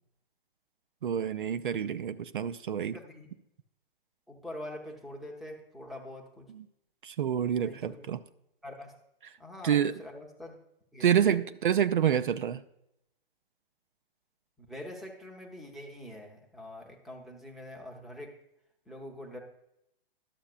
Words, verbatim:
कोई नहीं, कर ही लेंगे कुछ ना कुछ तो भाई। कभी ऊपर वाले पे छोड़ देते थोड़ा बहुत कुछ। छोड़ ही फिर रखा है अब तो। दूसरा रास्ता, ते, हाँ दूसरा रास्ता ये तेरे है। सेक्टर तेरे सेक्टर में क्या चल रहा है? मेरे सेक्टर में भी यही है, अकाउंटेंसी में, और हर एक लोगों को